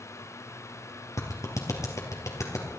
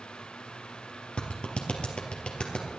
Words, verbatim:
(no speech)